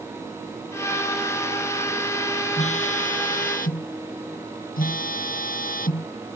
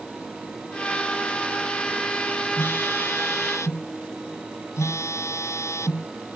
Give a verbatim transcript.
(no speech)